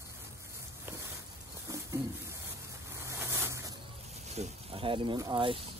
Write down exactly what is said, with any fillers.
So I had him in ice.